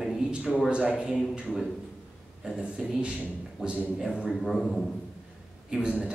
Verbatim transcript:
In each door as I came to it, and the Phoenician was in every room. He was in the